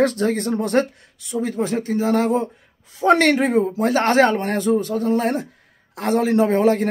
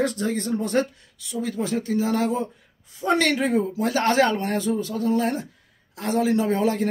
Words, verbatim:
जय Kishan Basnet Sobhit Basnet तीनजनाको fun interview मैले त आजै हाल भनेको छु सजनलाई हैन आज अलि नभ्याउला किन